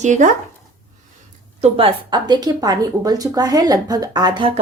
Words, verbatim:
तो बस अब देखिए पानी उबल चुका है, लगभग आधा